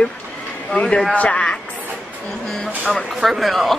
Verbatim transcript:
Leader oh, yeah. Jax. Mm-hmm. I'm a criminal.